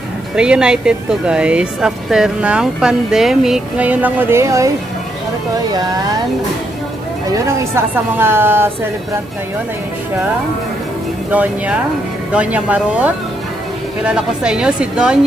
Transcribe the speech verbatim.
Reunited to guys. After ng pandemic. Ngayon lang ulit. Oy, ano to? Ayan. Ayun ang isa sa mga celebrant ngayon. Ayun siya. Donya. Donya Marot. Kilala ko sa inyo si Donya.